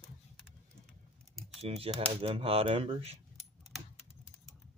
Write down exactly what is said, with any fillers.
As soon as you have them hot embers,